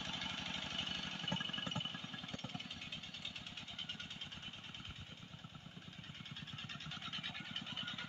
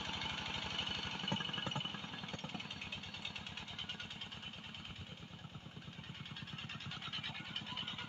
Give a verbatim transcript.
(no speech)